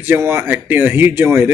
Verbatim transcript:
जेव्हा active heat जेव्हा येते